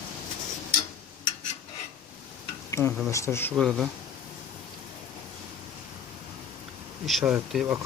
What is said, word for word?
Arkadaşlar şurada da işaretleyip